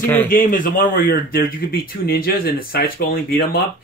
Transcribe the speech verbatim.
Single game is the one where you're there. You could be two ninjas in a side-scrolling beat 'em up,